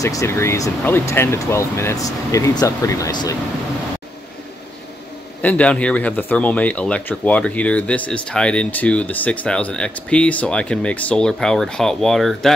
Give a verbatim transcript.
sixty degrees in probably ten to twelve minutes. It heats up pretty nicely. And down here we have the Thermomate electric water heater. This is tied into the six thousand X P, so I can make solar powered hot water. That